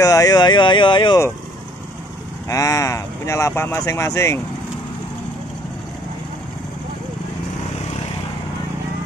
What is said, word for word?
Ayo, ayo, ayo, ayo. Nah, punya lapak masing-masing.